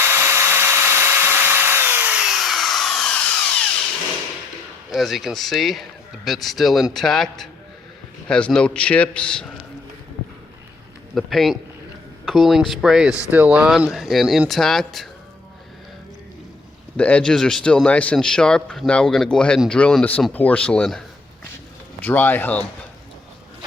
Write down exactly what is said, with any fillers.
As you can see, the bit's still intact, has no chips. The paint cooling spray is still on and intact. The edges are still nice and sharp. Now we're going to go ahead and drill into some porcelain. Dry hump.